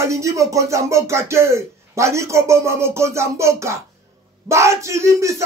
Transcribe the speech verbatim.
balingi mokonza mboka te, baliko boma mokonza mboka. Bati limbisa